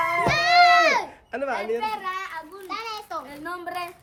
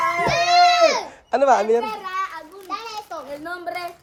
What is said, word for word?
Ano ba, Amir? El nombre